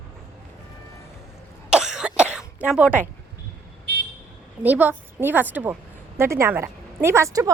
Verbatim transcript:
ഞാൻ പോട്ടെ? നീ പോ, നീ ഫസ്റ്റ് പോ, എന്നിട്ട് ഞാൻ വരാം. നീ ഫസ്റ്റ് പോ.